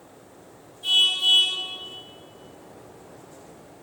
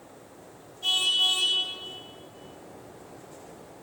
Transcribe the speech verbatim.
(no speech)